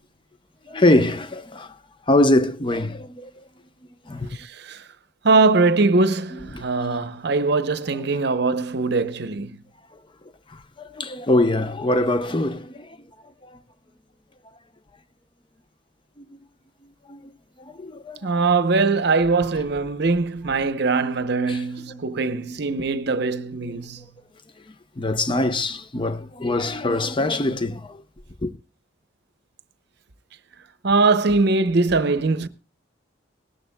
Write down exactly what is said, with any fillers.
Hey, how is it going? Uh, pretty good. Uh, I was just thinking about food actually. Oh, yeah. What about food? Uh, well, I was remembering my grandmother's cooking. She made the best meals. That's nice. What was her specialty? Uh, she made this amazing soup.